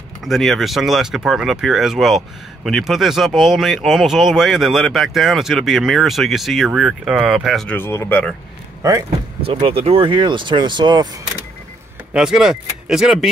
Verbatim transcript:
Then you have your sunglass compartment up here as well. When you put this up all the, almost all the way and then let it back down, it's going to be a mirror so you can see your rear uh, passengers a little better. All right, let's open up the door here. Let's turn this off. Now it's gonna it's gonna be